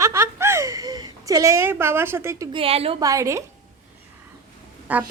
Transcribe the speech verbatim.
ছেলে বাবার সাথে একটু গেল বাইরে,